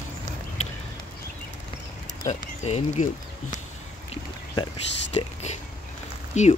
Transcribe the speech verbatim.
Uh, and go. Get a better stick. You.